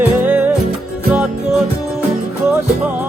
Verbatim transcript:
কত দুঃখ